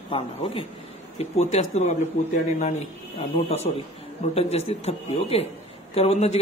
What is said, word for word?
पांढरा. ओके. ते पोते असतात बघा आपले पोते आणि नाणी नोटा सॉरी नोटांची असते थप्पी. ओके. करवंदाची